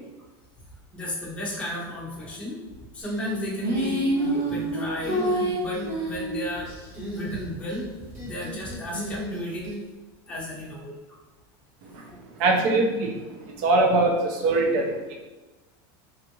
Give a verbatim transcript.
That's the best kind of nonfiction. Sometimes they can be a bit dry, but when they are written well, they are just as captivating as any novel. Absolutely. It's all about the storytelling.